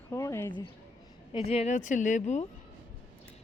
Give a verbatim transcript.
এই যে এই যে এটা হচ্ছে লেবু।